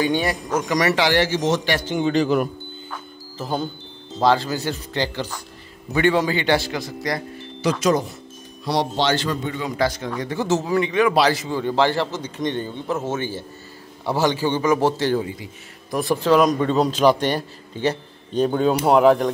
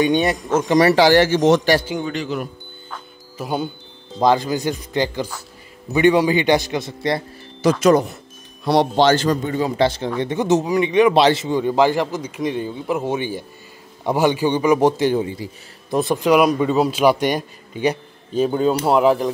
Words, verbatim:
नहीं है और कमेंट आ रहा है कि बहुत टेस्टिंग वीडियो करो, तो हम बारिश में सिर्फ क्रैकर्स वीडियो बम ही टेस्ट कर सकते हैं। तो चलो हम अब बारिश में वीडियो बम टेस्ट करेंगे। देखो धूप में निकली और बारिश भी हो रही है, बारिश आपको दिख नहीं रही होगी पर हो रही है, अब हल्की होगी, पहले बहुत तेज़ हो रही थी। तो सबसे पहले हम वीडियो बम चलाते हैं, ठीक है। ये वीडियो बम हमारा चल